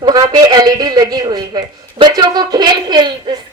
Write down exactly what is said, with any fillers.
वहाँ पे एलईडी लगी हुई है। बच्चों को खेल खेल